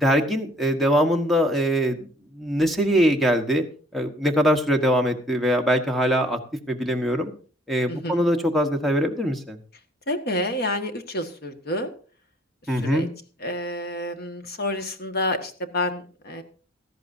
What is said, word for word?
Dergin, eee, devamında, eee, ne seviyeye geldi? Eee, ne kadar süre devam etti veya belki hâlâ aktif mi bilemiyorum. Eee, Hı bu hı. konuda çok az detay verebilir misin? Tabii, yani üç yıl sürdü Hı hı. süreç. Emm, sonrasında, işte, ben, eee